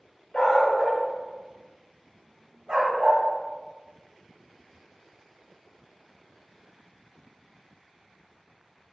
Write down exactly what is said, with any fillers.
(no speech)